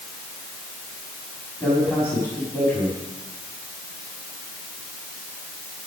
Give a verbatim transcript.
Every passage is better.